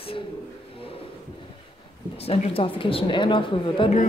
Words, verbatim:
This entrance off the kitchen and off of a bedroom.